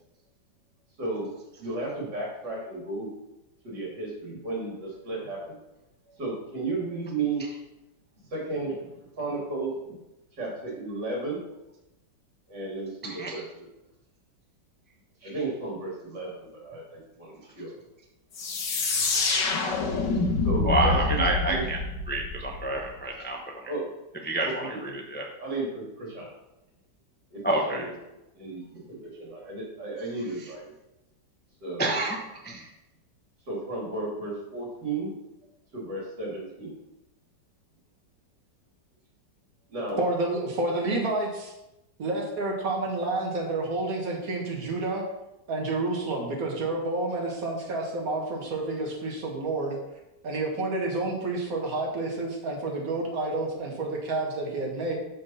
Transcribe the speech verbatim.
So you'll have to backtrack and go to their history when the split happened. So can you read me Second Chronicles chapter eleven, and let me see the verse. I think it's from verse eleven, but I, I just want to be sure. So, well, I mean, I, I can't read because I'm driving right now, but I mean, oh, if you guys want to read it, yeah. I need for Prashant. Oh, okay. In I, did, I, I need to write it. So, so from verse fourteen to verse seventeen. Now, for the for the Levites left their common lands and their holdings and came to Judah and Jerusalem, because Jeroboam and his sons cast them out from serving as priests of the Lord, and he appointed his own priests for the high places and for the goat idols and for the calves that he had made.